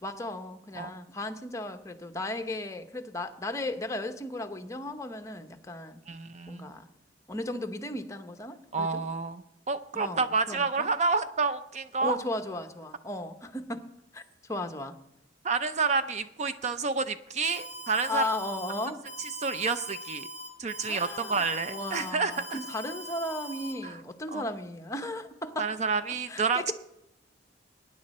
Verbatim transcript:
맞아. 그냥 어, 과한 친절 그래도 나에게 그래도 나 나를 내가 여자친구라고 인정한 거면은 약간 음, 뭔가 어느 정도 믿음이 있다는 거잖아. 그래도 어, 어, 그럼 나 어 마지막으로 그러니까 하나 왔다 웃긴 어 거. 좋아 좋아 좋아 어 좋아 좋아 다른 사람이 입고 있던 속옷 입기, 다른 사람이 신경 아어어 쓴 칫솔 이어쓰기. 둘 중에 어떤 거 할래? 와 근데 다른 사람이 어떤 어, 사람이야? 다른 사람이 너랑 깨끗